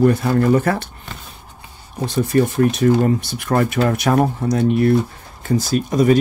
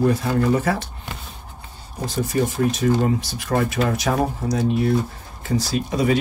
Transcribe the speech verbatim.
worth having a look at. Also feel free to um, subscribe to our channel, and then you can see other videos